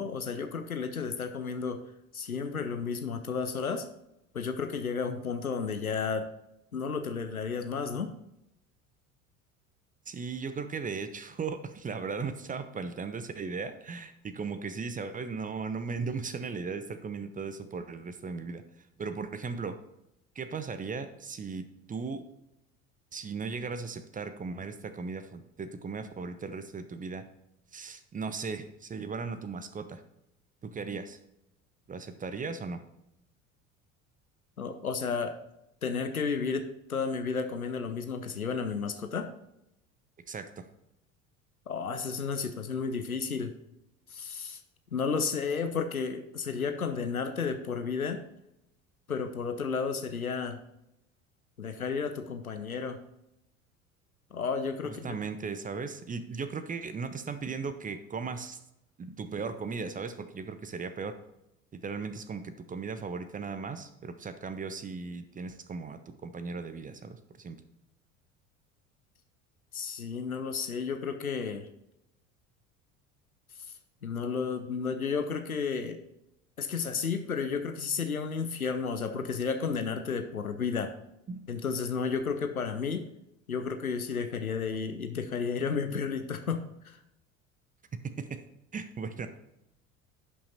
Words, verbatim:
O sea, yo creo que el hecho de estar comiendo siempre lo mismo a todas horas, pues yo creo que llega a un punto donde ya no lo tolerarías más, ¿no? Sí, yo creo que de hecho, la verdad me estaba faltando esa idea y como que sí, ¿sabes? No, no me, no me suena la idea de estar comiendo todo eso por el resto de mi vida. Pero por ejemplo, ¿qué pasaría si tú, si no llegaras a aceptar comer esta comida fa- de tu comida favorita el resto de tu vida? No sé, se llevaran a tu mascota. ¿Tú qué harías? ¿Lo aceptarías o no? O, o sea, tener que vivir toda mi vida comiendo lo mismo que se llevan a mi mascota. Exacto. Oh, esa es una situación muy difícil. No lo sé, porque sería condenarte de por vida, pero por otro lado sería dejar ir a tu compañero. Oh, yo creo que Justamente, ¿sabes? Y yo creo que no te están pidiendo que comas tu peor comida, ¿sabes? Porque yo creo que sería peor. Literalmente es como que tu comida favorita nada más, pero pues a cambio sí tienes como a tu compañero de vida, ¿sabes? Por siempre. sí, no lo sé, yo creo que no lo, no, yo, yo creo que es que es así, pero yo creo que sí sería un infierno, o sea, porque sería condenarte de por vida. Entonces, no, yo creo que para mí, yo creo que yo sí dejaría de ir y dejaría ir a mi perrito. Bueno.